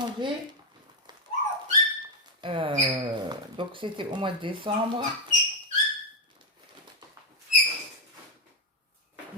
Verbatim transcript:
janvier. Euh, donc c'était au mois de décembre.